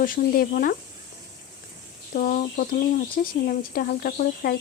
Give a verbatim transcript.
রসুন দেব না। তো প্রথমেই হচ্ছে শিমলা মির্চিটা হালকা করে ফ্রাই